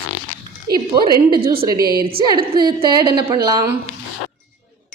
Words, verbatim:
இப்போது ரெண்டு juice ready ஆயிடுச்சு. அடுத்து தேர்ட் என்ன பண்ணலாம்?